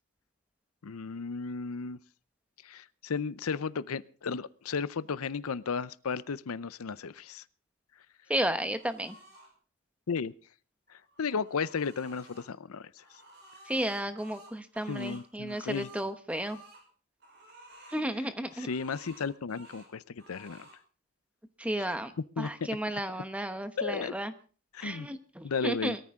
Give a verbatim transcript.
Mm, ser, ser, fotogen- ser fotogénico en todas partes menos en las selfies. Sí, va, yo también. Sí. No sé cómo cuesta que le tomen menos fotos a uno a veces. Sí, ah, como cuesta, hombre, Sí, y no se ve cuesta. todo feo. Sí, más si sales con alguien como cuesta que te arreglen una. Sí, va. Ah, qué mala onda, vos, la verdad. Dale, pues.